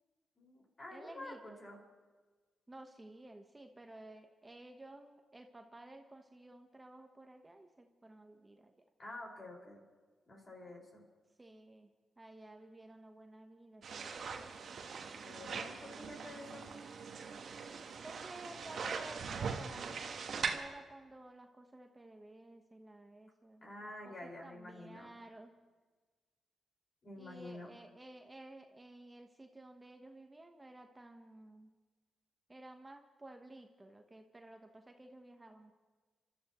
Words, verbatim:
Ah, Él es nunca lo hijo. escuchó. No, sí, él sí, pero eh, ellos, el papá de él consiguió un trabajo por allá y se fueron a vivir allá. Ah, ok, ok. No sabía eso. Sí, allá vivieron la buena vida, se la pasaron. ¿Por qué me traes eso a mí? Porque cuando, bueno, eso era cuando las cosas de P D V S y la, eso, las Ah, ya, cosas ya, me imagino. cambiaron. Me Y, eh, imagino. eh, eh, eh, y el sitio donde ellos vivían no era tan, era más pueblito, lo que, pero lo que pasa es que ellos viajaban.